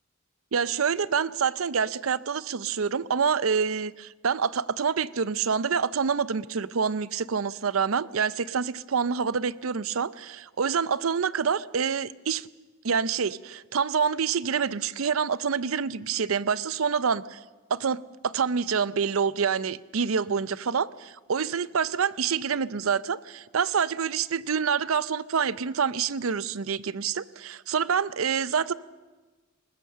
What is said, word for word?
Ya şöyle, ben zaten gerçek hayatta da çalışıyorum ama e, ben ata- atama bekliyorum şu anda ve atanamadım bir türlü, puanım yüksek olmasına rağmen. Yani seksen sekiz puanlı havada bekliyorum şu an. O yüzden atanana kadar e, iş, yani şey, tam zamanlı bir işe giremedim. Çünkü her an atanabilirim gibi bir şeydi en başta. Sonradan atanıp atanmayacağım belli oldu, yani bir yıl boyunca falan. O yüzden ilk başta ben işe giremedim zaten. Ben sadece böyle işte düğünlerde garsonluk falan yapayım, tam işim görürsün diye girmiştim. Sonra ben e, zaten